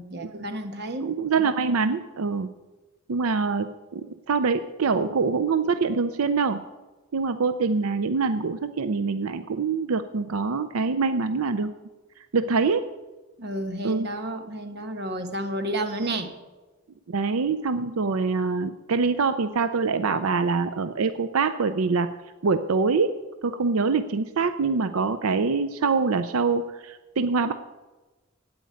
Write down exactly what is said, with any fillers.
Dạ, có khả năng thấy. Cũng cũng rất là may mắn, ừ. Nhưng mà sau đấy, kiểu, cụ cũng không xuất hiện thường xuyên đâu, nhưng mà vô tình nà những lần cụ xuất hiện thì mình lại cũng được có cái may mắn là được được thấy ấy. Ừ, hên ừ. đó, hên đó. Rồi xong rồi đi đâu nữa nè? Đấy, xong rồi cái lý do vì sao tôi lại bảo bà là ở Eco Park bởi vì là buổi tối, tôi không nhớ lịch chính xác nhưng mà có cái show là show Tinh Hoa Bắc